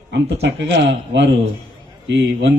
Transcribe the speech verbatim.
అంత చక్కగా వారు ఈ